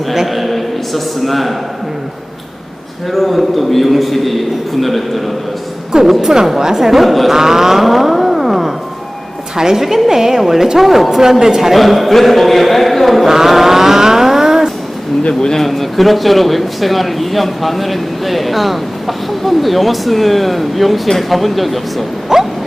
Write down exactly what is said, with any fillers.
네? 있었으나 음. 새로운 또 미용실이 오픈을 했더라고요. 그 오픈한 거야 새로? 오픈한 거야, 아 잘해주겠네. 원래 처음에 오픈한데 잘해. 그래서 거기가 깔끔한 거야. 아 문제 뭐냐면 그럭저럭 외국 생활을 이 년 반을 했는데 어. 한 번도 영어 쓰는 미용실에 가본 적이 없어. 어?